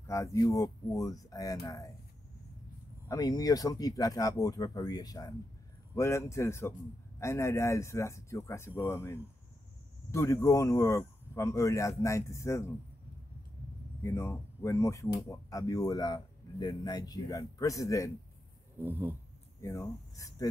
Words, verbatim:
because Europe owes I and I. I mean, we have some people that talk about reparation. Well, let me tell you something. I and I died so that's the theocracy government. Do the groundwork from early as ninety-seven. You know, when Moshood Abiola, the Nigerian president, mm-hmm. you know,